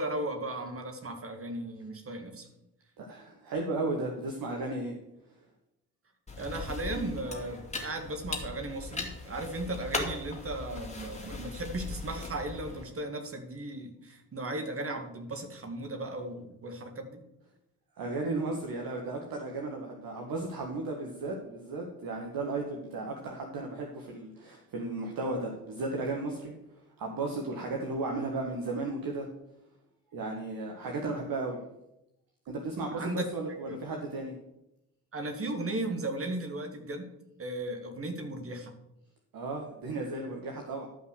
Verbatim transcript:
اروق بقى عمال اسمع في اغاني مش طايق نفسي. حلو قوي ده، بتسمع اغاني ايه؟ انا حاليا آه، قاعد بسمع في اغاني مصري. عارف انت الاغاني اللي انت ما تحبش تسمعها الا وانت مش طايق نفسك دي، نوعيه اغاني عبد الباسط حموده بقى و- والحركات دي. اغاني المصري يا لهوي، ده اكتر اغاني انا بحبها. عباسة حمودة بالذات بالذات، يعني ده الايدول بتاع اكتر حد انا بحبه في ال- في المحتوى ده بالذات، الاغاني المصري. عباسة والحاجات اللي هو عاملها بقى من زمان وكده، يعني حاجات انا بحبها قوي. انت بتسمع عباسة بس عندك ولا ولا في حد تاني؟ انا في اغنيه مزولاني دلوقتي بجد، آه، اغنيه المرجيحه. اه، الدنيا زي المرجحة طبعا.